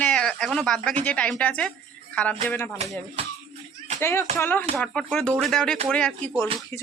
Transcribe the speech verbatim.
এখনো বাদ বাকি যে টাইমটা আছে খারাপ যাবে না, ভালো যাবে। যাই হোক চলো ঝটপট করে দৌড়ে দাউড়ে করে আর কি করবো কিছু